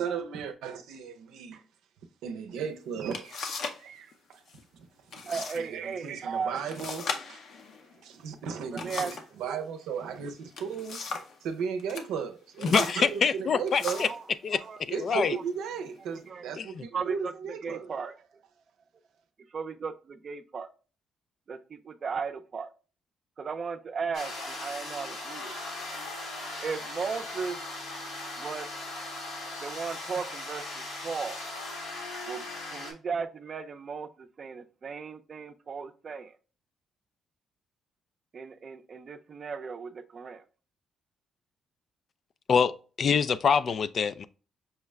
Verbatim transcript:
Son of Mary seeing me in the gay club. Hey, hey, hey, uh, the Bible. This nigga teaching the Bible, so I guess it's cool to be in gay clubs. So right. Gay club, it's right. Cool to be gay, because that's what people Before we go to the gay club. part, before we go to the gay part, let's keep with the idol part. Because I wanted to ask, and I didn't know how to do this. If Moses was the one talking versus Paul, well, can you guys imagine Moses saying the same thing Paul is saying in, in, in this scenario with the Corinth? Well, here's the problem with that.